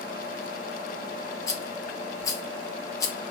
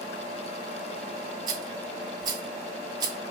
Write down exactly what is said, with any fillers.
(no speech)